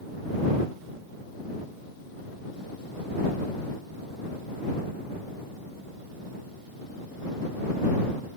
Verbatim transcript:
(no speech)